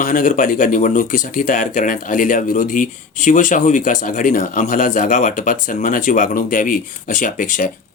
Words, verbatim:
महानगरपालिका निवडणुकीसाठी तयार करण्यात आलेल्या विरोधी शिवशाहू विकास आघाडीनं आम्हाला जागा वाटपात सन्मानाची वागणूक द्यावी अशी अपेक्षा आहे।